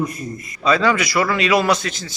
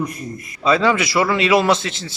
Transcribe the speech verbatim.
Aynen amca, Çorlu'nun il olması için